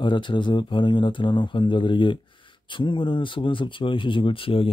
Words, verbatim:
알아차려서 반응이 나타나는 환자들에게 충분한 수분 섭취와 휴식을 취하게